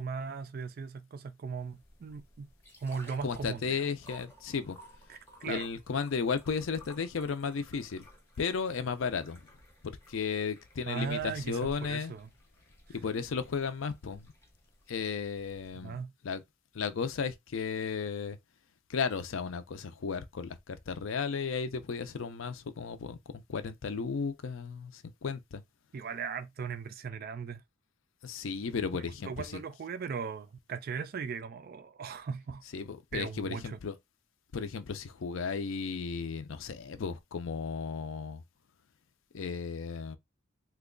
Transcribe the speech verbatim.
mazo y así, esas cosas como como, lo más como estrategia, sí, pues. Claro. El Commander igual puede ser estrategia, pero es más difícil, pero es más barato porque tiene ah, limitaciones por y por eso lo juegan más, pues. Eh, ah. la, la cosa es que claro, o sea, una cosa es jugar con las cartas reales y ahí te podía hacer un mazo como con cuarenta lucas, cincuenta. Igual es harto, una inversión grande. Sí, pero por ejemplo... Yo cuando sí, lo jugué, pero caché eso y que como... Oh, sí, pero, pero es que por mucho. ejemplo, por ejemplo, si jugáis, no sé, pues como... Eh,